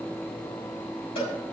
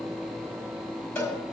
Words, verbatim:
(no speech)